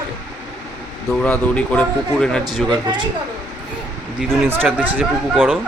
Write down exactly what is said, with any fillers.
দৌড়াদৌড়ি করে পুকুর এনার্জি জোগাড় করছে। দিদুন ইনস্টার দিচ্ছে যে পুপু করো।